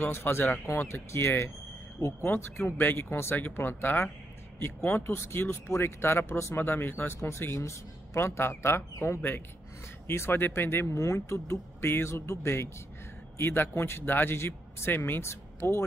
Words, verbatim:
Vamos fazer a conta, que é o quanto que um bag consegue plantar e quantos quilos por hectare aproximadamente nós conseguimos plantar, tá? Com o bag. Isso vai depender muito do peso do bag e da quantidade de sementes por